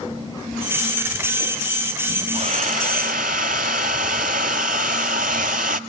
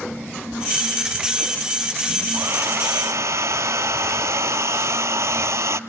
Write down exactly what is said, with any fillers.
(no speech)